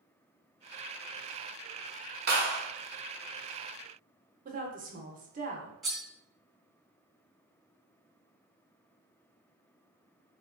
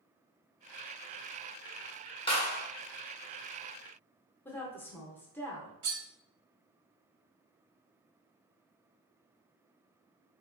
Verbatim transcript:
Without the smallest doubt.